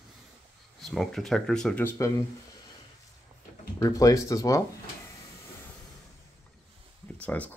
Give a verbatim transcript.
Smoke detectors have just been replaced as well. Good size